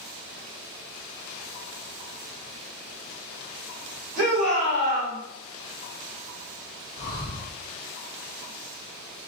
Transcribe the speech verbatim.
(no speech)